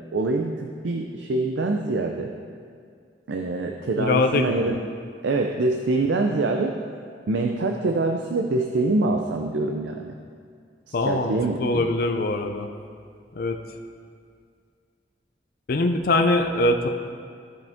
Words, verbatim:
Olayın tıbbi şeyinden ziyade, eee, İrade tedavisine ya gibi. da evet, desteğinden ziyade mental tedavisi ve desteğini mi alsam diyorum yani. Daha Psikiyatriye mi mantıklı gideyim? olabilir bu arada. Evet. Benim bir tane, eee, ta